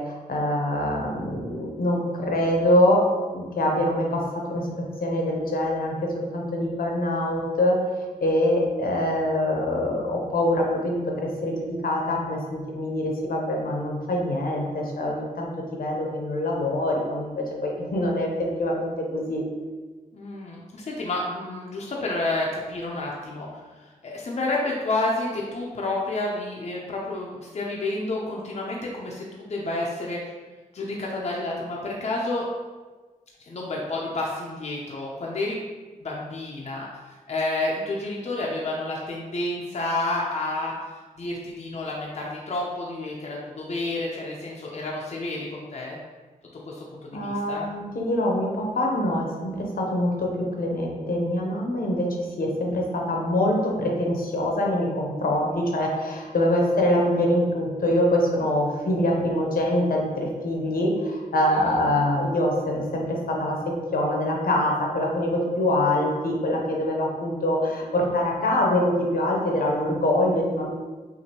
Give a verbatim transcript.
ehm, non credo che abbiano mai passato una situazione del genere, anche soltanto di burnout e, ehm, ho paura proprio di poter essere giudicata, come sentirmi dire: "Sì vabbè, ma non fai niente, cioè ogni tanto ti vedo che non lavori", quando invece poi non è effettivamente così. Mhmm, senti ma, mhmm, giusto per eh, capire un attimo, ehm, sembrerebbe quasi che tu propria vi ehm, proprio stia vivendo continuamente come se tu debba essere giudicata dagli altri, ma per caso, facendo un bel po' di passi indietro, quand'eri bambina, ehm, i tuoi genitori avevano la tendenza a dirti di non lamentarti troppo, di che era tuo dovere, cioè nel senso erano severi con te, sotto questo punto di vista? Uhm, ti dirò, mio papà no, è sempre stato molto più clemente. Mia mamma invece sì, è sempre stata molto pretenziosa nei miei confronti, cioè dovevo essere la migliore in tutto. Io poi sono figlia primogenita di tre figli, Mh-mh. uhm, io essendo sempre stata la secchiona della casa, quella con i voti più alti, quella che doveva appunto portare a casa i voti più alti ed era l'orgoglio di ma